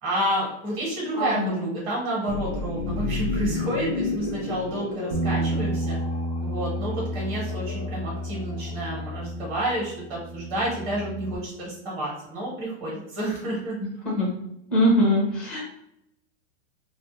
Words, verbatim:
А вот есть еще другая подруга, там наоборот ровно вообще происходит. То есть мы сначала долго раскачиваемся, вот, но под конец очень прям активно начинаем разговаривать, что-то обсуждать, и даже вот не хочется расставаться, но приходится. Мгм.